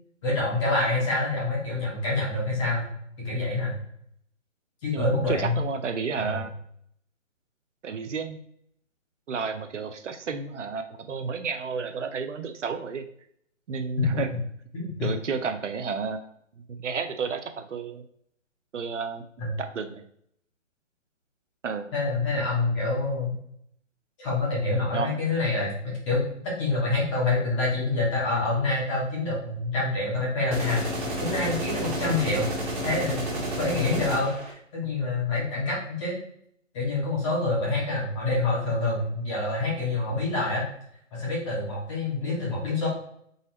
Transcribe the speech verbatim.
gửi trộm cả bài hay sao đó thì ông mới kiểu nhận cảm nhận được hay sao, thì kiểu vậy nè, chứ Nhưng mà người cũng chưa chắc đoạn. đâu mà, tại vì Ờ. hả, tại vì riêng lời mà kiểu phát sinh hả, mà tôi mới nghe thôi là tôi đã thấy có ấn tượng xấu rồi ấy. Nên kiểu chưa cần phải hả nghe hết thì tôi đã chắc là tôi tôi uh, tạm dừng này. Ờ, thế, thế là ông kiểu không có tìm hiểu nổi mấy không. cái thứ này rồi. Mấy cái kiểu tất nhiên là mày hát tao phải người ta chỉ bây giờ tao ờ ờ, bữa nay tao kiếm được trăm triệu tao phải khoe lên nha, bữa nay tao kiếm được một trăm triệu, thế có ý nghĩa được không? Tất nhiên là phải đẳng cấp chứ. Kiểu như có một số người mà hát à, họ đêm họ thường thường giờ là hát kiểu như họ bí lời á, họ sẽ biết từ một cái đếm từ một đếm số,